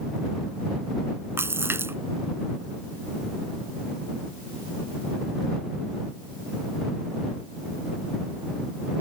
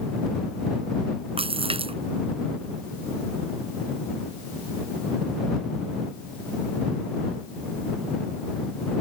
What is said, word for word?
(no speech)